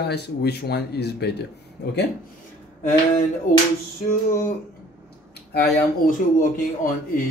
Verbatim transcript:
guys which one is better. Okay, and also I am also working on a